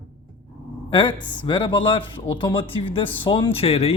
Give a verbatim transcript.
Evet, merhabalar. Otomotiv'de son çeyreğin